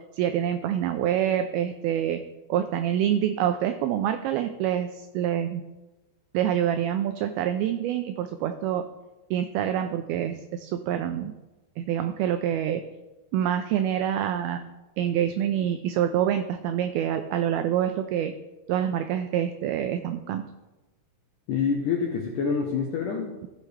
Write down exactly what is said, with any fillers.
si ya tienen página web, este, o están en LinkedIn. A ustedes como marca les, les, les, les ayudaría mucho estar en LinkedIn y por supuesto Instagram, porque es súper, es, digamos que lo que más genera engagement y, y sobre todo ventas también, que a, a lo largo es lo que todas las marcas este, están buscando. Y fíjate que sí tenemos Instagram,